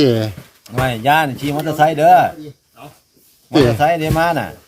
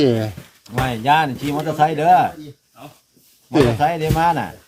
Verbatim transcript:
ไม่ย่านขี่มอเตอร์ไซค์เด้อมอเตอร์ไซค์ได้มาน่ะ